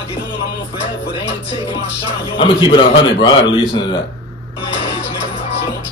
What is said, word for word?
I'm gonna keep it a hundred, bro. I gotta listen to that.